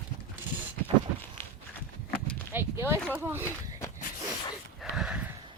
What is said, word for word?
Ej, geh euch mal vor.